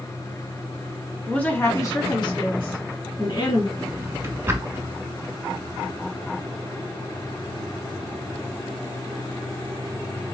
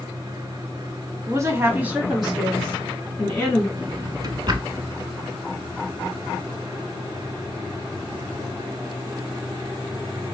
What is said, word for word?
It was a happy circumstance. And, and